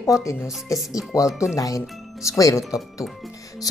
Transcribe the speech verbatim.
hypotenuse is equal to nine square root of two.